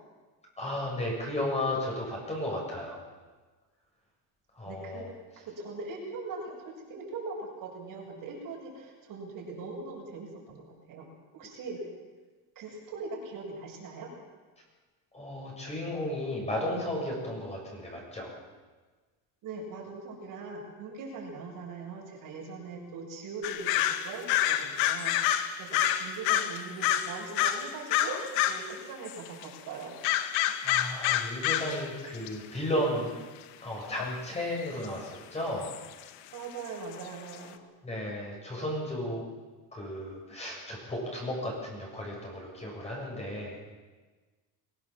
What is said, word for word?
아, 네, 그 영화 저도 봤던 것 같아요. 근데 그, 어, 그 저는 일 편만 사- 솔직히 일 편만 봤거든요. 근데 일 편이 저는 되게 너무너무 재밌었던 것 같아요. 혹시 그 스토리가 기억이 나시나요? 어, 주인공이 마동석이었던 것 같은데, 맞죠? 네, 마동석이랑 윤계상이 나오잖아요. 제가 예전에 또 지오디를 되게 좋아했었거든요. 그래서 윤계상 배우님이 나오신다고 해가지고 또 극장에서 저 봤어요. 아, 윤계상이 그 빌런, 어, 장첸으로 나왔었죠? 맞아요, 맞아요. 네, 조선족 그 조폭 두목 같은 역할이었던 걸로 기억을 하는데,